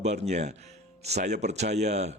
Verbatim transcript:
Kabarnya, saya percaya